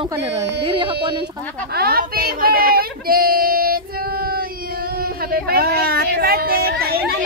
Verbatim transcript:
Ang kamera. Diri ka kunin sa kamera. Happy birthday to you. Happy birthday.